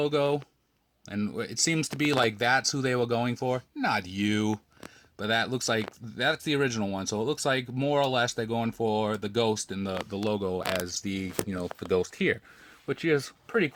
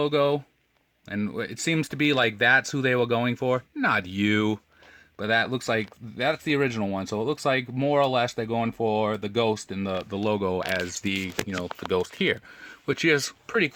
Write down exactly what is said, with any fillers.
logo, and it seems to be like that's who they were going for. Not you, but that looks like that's the original one. So it looks like more or less they're going for the ghost and the the logo as the, you know, the ghost here, which is pretty